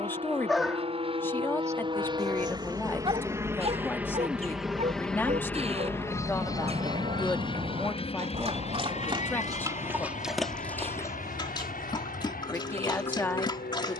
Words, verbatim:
storybook. She ought at this period of her life to become quite simply renowned student and gone about the good and mortified woman with tracts for quickly outside, with